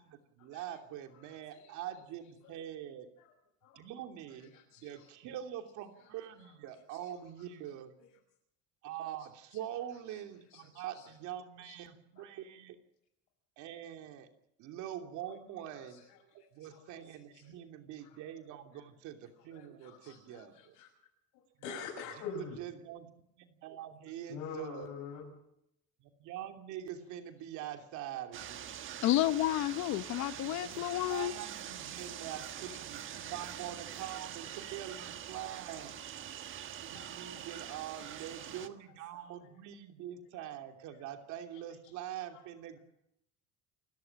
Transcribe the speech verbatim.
Labra man, I just had Dooney, the killer from earlier, on here, uh, trolling about the young man Fred, and Lil Warren was saying that him and Big Day gonna go to the funeral together. Just gonna sit down heads up. Young niggas finna be outside. Lil Warren who? From out the west, Lil Warren? If I wanna call the tail and slide, uh, let Dooney go breathe this time, cause I think Lil Slime finna